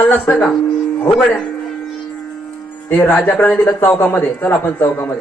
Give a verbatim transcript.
असतं का हो गड्या ते राजाकडे दिलं चौकामध्ये. चल आपण चौकामध्ये